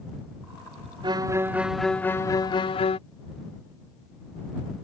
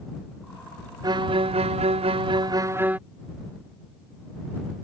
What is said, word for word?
(no speech)